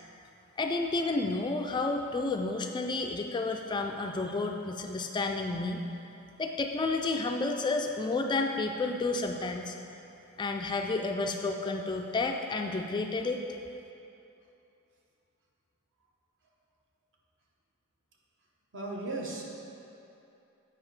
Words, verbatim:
I didn't even know how to emotionally recover from a robot misunderstanding me. Like technology humbles us more than people do sometimes. And have you ever spoken to tech and regretted it? Uh, yes,